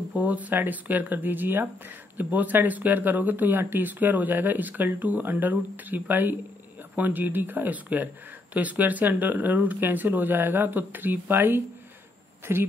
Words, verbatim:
Both side square कर दीजिए आप। जब बोथ साइड स्क्वायर करोगे तो यहाँ टी स्क्वायर हो जाएगा equal to under root three pi upon G D का स्क्वायर। तो स्क्वायर से अंडर रूट कैंसिल हो जाएगा, तो थ्री पाई थ्री